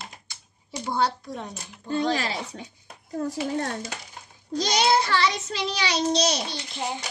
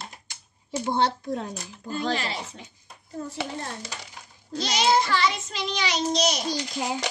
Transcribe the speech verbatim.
ये बहुत पुराना है, बहुत नहीं आ रहा है इसमें, तुम उसी में डाल दो। ये हार इसमें नहीं आएंगे। ठीक है